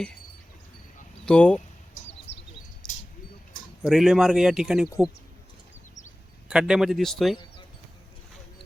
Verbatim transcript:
तो रेल्वे मार्ग या ठिकाणी खूप खड्ड्यामध्ये दिसतोय.